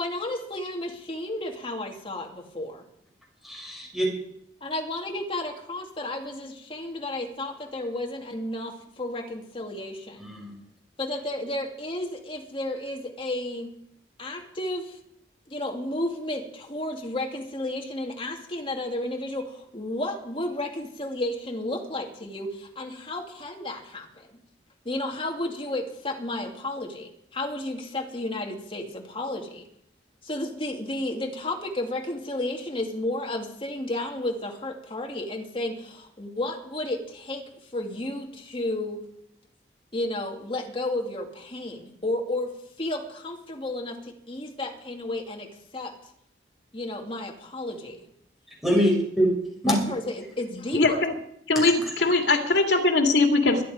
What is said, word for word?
And honestly, I'm ashamed of how I saw it before. You... And I want to get that across, that I was ashamed that I thought that there wasn't enough for reconciliation. Mm. But that there, there is, if there is a active, you know, movement towards reconciliation and asking that other individual, what would reconciliation look like to you? And how can that happen? You know, how would you accept my apology? How would you accept the United States apology? So the, the, the topic of reconciliation is more of sitting down with the hurt party and saying, what would it take for you to, you know, let go of your pain, or, or feel comfortable enough to ease that pain away and accept, you know, my apology? Let me, it's deeper. Yeah, can we, can we, uh, can I jump in and see if we can